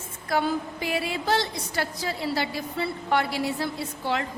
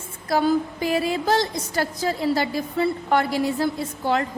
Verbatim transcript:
comparable structure in the different organism is called